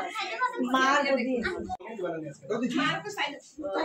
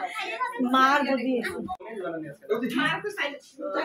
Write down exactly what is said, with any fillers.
मार दो दिए मार को साइड